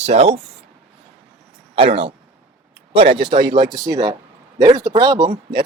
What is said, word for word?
itself? I don't know. But I just thought you'd like to see that. There's the problem. That's